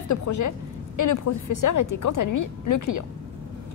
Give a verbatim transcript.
de projet et le professeur était quant à lui le client.